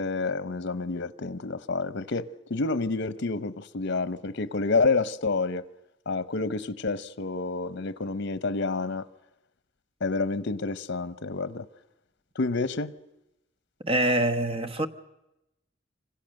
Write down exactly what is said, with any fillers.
un esame divertente da fare, perché ti giuro mi divertivo proprio a studiarlo, perché collegare la storia a quello che è successo nell'economia italiana è veramente interessante, guarda. Tu invece? Eh, for-